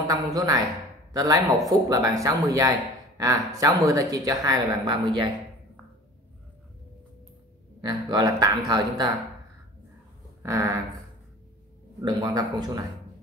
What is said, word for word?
năm con số này ta lấy một phút là bằng sáu mươi giây, à, sáu mươi ta chia cho hai là bằng ba mươi giây, à, gọi là tạm thời chúng ta à, đừng quan tâm con số này.